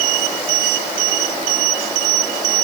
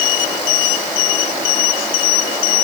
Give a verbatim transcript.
(no speech)